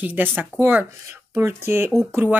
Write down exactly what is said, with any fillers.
aqui dessa cor, porque o cru